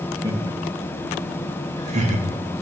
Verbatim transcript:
(no speech)